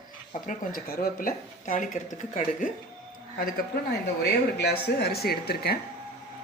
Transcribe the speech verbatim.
அப்புறம் கொஞ்சம் கருவேப்பிலை, தாளிக்கிறதுக்கு கடுகு. அதுக்கப்புறம் நான் இந்த ஒரே ஒரு கிளாஸு அரிசி எடுத்திருக்கேன்.